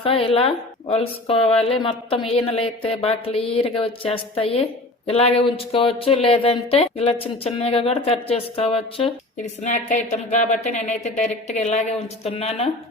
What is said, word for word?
ఇలా వలుసుకోవాలి. మొత్తం ఈనెలు అయితే బాగా క్లియర్గా వచ్చేస్తాయి. ఇలాగే ఉంచుకోవచ్చు, లేదంటే ఇలా చిన్న చిన్నగా కూడా కట్ చేసుకోవచ్చు. ఇది స్నాక్ ఐటమ్ కాబట్టి నేనైతే డైరెక్ట్ గా ఇలాగే ఉంచుతున్నాను.